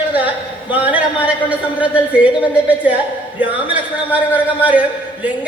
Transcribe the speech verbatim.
വാനരന്മാരെ കൊണ്ട് സമുദ്രത്തിൽ സേതുബന്ധിപ്പിച്ച് രാമലക്ഷ്മണന്മാരും കറുകന്മാരും ലിംഗ